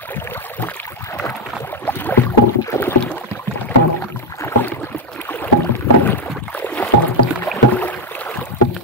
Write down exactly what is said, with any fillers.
(no speech)